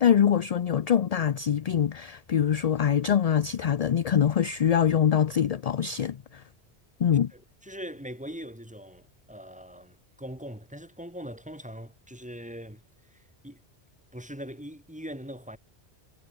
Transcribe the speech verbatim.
但如果说你有重大疾病，比如说癌症啊，其他的，你可能会需要用到自己的保险。嗯，就是美国也有这种呃公共的，但是公共的通常就是医不是那个医医院的那个环。